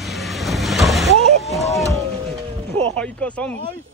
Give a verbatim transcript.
भाई कसम।